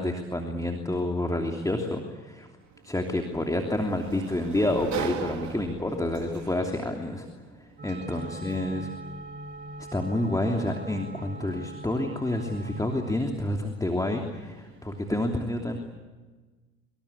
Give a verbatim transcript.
de expandimiento religioso. O sea que podría estar mal visto hoy en día, ok, pero a mí qué me importa, o sea, eso fue hace años. Entonces, está muy guay, o sea, en cuanto al histórico y al significado que tiene, está bastante guay, porque tengo entendido también